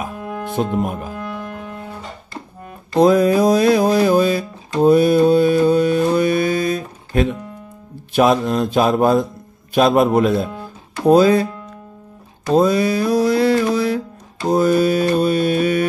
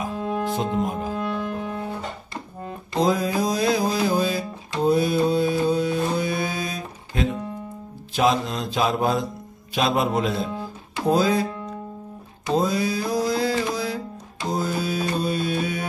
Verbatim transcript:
Sottomaga. ओए ओए ओए ओए ओए ओए ओए ओए। फिर चार चार बार चार बार बोला जाए। ओए ओए ओए ओए ओए ओए।